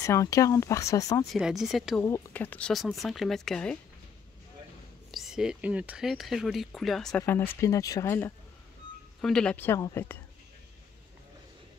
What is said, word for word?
C'est un quarante par soixante, il a dix-sept euros soixante-cinq le mètre carré. C'est une très très jolie couleur, ça fait un aspect naturel, comme de la pierre en fait.